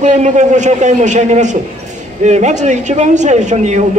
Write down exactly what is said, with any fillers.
ご紹介申し上げます。まず一番最初に